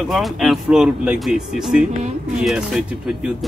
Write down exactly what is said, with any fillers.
and flow like this, you see? Mm-hmm. Yeah, so it produces